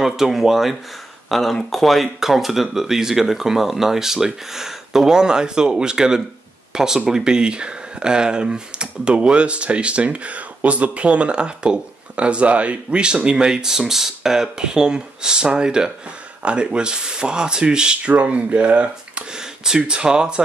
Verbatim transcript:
I've done wine, and I'm quite confident that these are going to come out nicely. The one I thought was going to possibly be um, the worst tasting was the plum and apple, as I recently made some uh, plum cider, and it was far too strong, uh, too tart